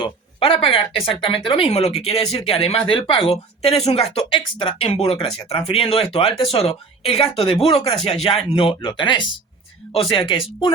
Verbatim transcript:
para pagar exactamente lo mismo, lo que quiere decir que además del pago, tenés un gasto extra en burocracia. Transfiriendo esto al Tesoro, el gasto de burocracia ya no lo tenés. O sea que es una